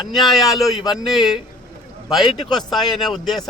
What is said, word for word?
అన్యాయాలు ఇవన్నీ బయటకు వస్తాయనే ఉద్దేశం